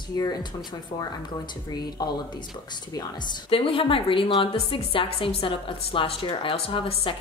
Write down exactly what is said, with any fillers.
year in twenty twenty-four, I'm going to read all of these books, to be honest. Then we have my reading log. This is the exact same setup as last year. I also have a second